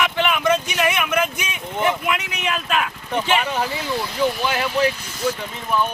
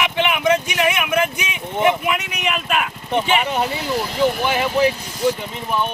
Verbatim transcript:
પેલા અમરતજી નહીં અમરતજી એ પાણી નહીં આલતા તો મારો હની લોડિયો હોય હે કોઈ કોઈ જમીન વાવો